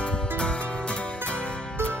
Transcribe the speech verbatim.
(no speech)